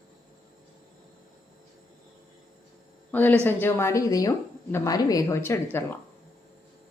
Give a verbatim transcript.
முதல்ல செஞ்ச மாதிரி இதையும் இந்த மாதிரி வேக வச்சு எடுத்துடலாம்.